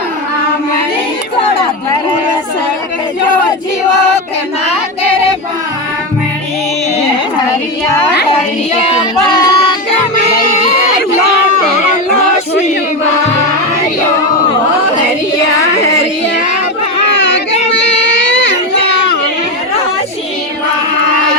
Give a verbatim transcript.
आमणी थोड़ा भर सकजो जीवो के मागे रे बामणी हरिया हरिया बाग में लोटेलो शिवायो हरिया हरिया